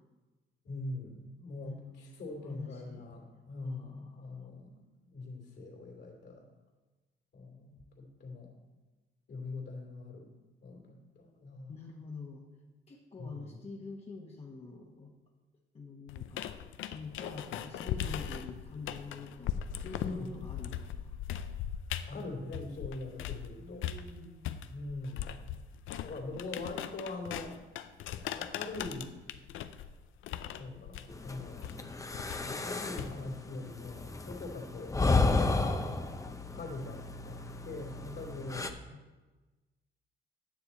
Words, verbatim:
うん、もう奇想天外な、うん、あの人生を描いた、うん、とっても読み応えのある本だったな。なるほど。結構あのステうん、ィーブン・キングさんのこうあのなんか、うん、ホラーとかスリリングに感じるものと通ずるものうん、があるあるね、あるんですね。そう言われてみるうーと。ん。うん、だから僕は割とあの明るい、そうかな、あの明るい話よりもどこかこう影があって、またこう